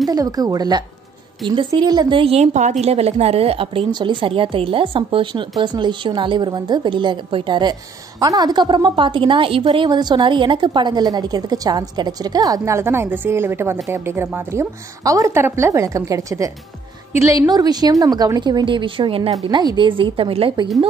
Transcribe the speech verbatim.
இந்த அளவுக்கு ஓடல. இந்த சீரியல்ல இருந்து ஏன் பாதியில விலகினாரு அப்படின்னு சொல்லி சரியா தெரியல. சம் பர்சனல் பர்சனல் இஷ்யூனால இவர் வந்து வெளியில போயிட்டாரு. ஆனா அதுக்கப்புறமா பாத்தீங்கன்னா இவரே வந்து சொன்னாரு, எனக்கு படங்கள்ல நடிக்கிறதுக்கு சான்ஸ் கிடைச்சிருக்கு, அதனாலதான் நான் இந்த சீரியலை விட்டு வந்துட்டேன் அப்படிங்கிற மாதிரியும் அவர் தரப்புல விளக்கம் கிடைச்சது. இதுல இன்னொரு விஷயம் நம்ம கவனிக்க வேண்டிய விஷயம் என்ன அப்படின்னா, இதே ஜீ தமிழ்ல இப்ப இன்னும்